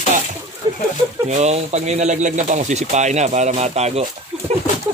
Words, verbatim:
Yung pag may nalaglag na pa, sisipain na para matago.